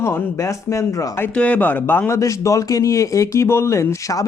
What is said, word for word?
হন ব্যাটসম্যানরা। তাই তো এবার বাংলাদেশ দলকে নিয়ে একই বললেন সাবেক